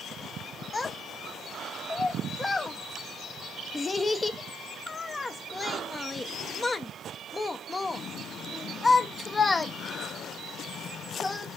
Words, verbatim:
That's great, Mommy. Come on, more, more. That's right.